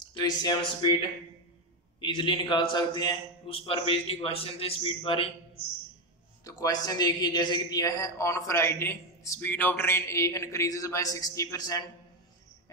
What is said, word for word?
तो इससे हम स्पीड इजीली निकाल सकते हैं। उस पर बेस्ड क्वेश्चन थे स्पीड पर ही। तो क्वेश्चन देखिए जैसे कि दिया है, on Friday speed of train A increases by sixty percent